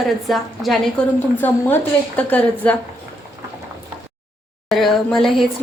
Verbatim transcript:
करत जा, जेणेकरून तुमचं मत व्यक्त करत जा. तर मला हेच